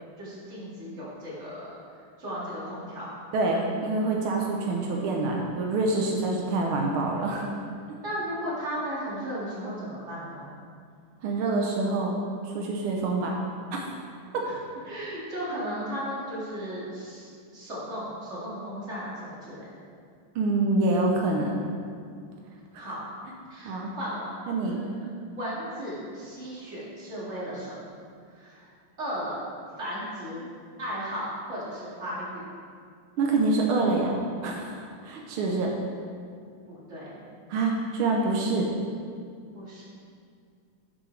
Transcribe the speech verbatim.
就是禁止有这个装这个空调。对，因为会加速全球变暖，就瑞士实在是太环保了。那如果他们很热的时候怎么办呢？很热的时候出去吹风吧。就可能他们就是手动手动风扇啊什么之类的。嗯，也有可能。好，好，换我。那你蚊子吸血是为了什么？饿了、繁殖、爱好或者是发育？那肯定是饿了呀，是不是？不对。啊，居然不是。不是。